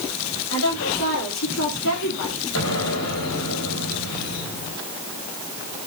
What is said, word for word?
And after trials, he trusts everybody.